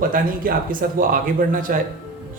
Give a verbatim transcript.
पता नहीं कि आपके साथ वो आगे बढ़ना चाह